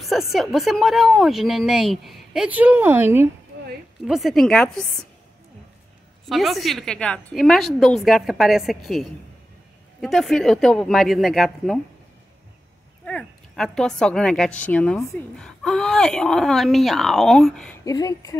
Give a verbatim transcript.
Você mora onde, neném? Edilane. Oi. Você tem gatos? Só e meu esses... filho que é gato. Imagina os gatos que aparecem aqui. E teu filho, o teu marido não é gato, não? É. A tua sogra não é gatinha, não? Sim. Ai, ai, miau. E vem cá.